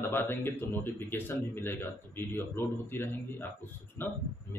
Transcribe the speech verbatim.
दबा देंगे तो नोटिफिकेशन भी मिलेगा, तो वीडियो अपलोड होती रहेंगी, आपको सूचना मिल